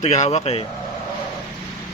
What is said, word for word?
Tigahawak eh.